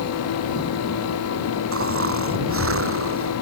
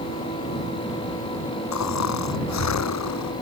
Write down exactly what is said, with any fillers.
(no speech)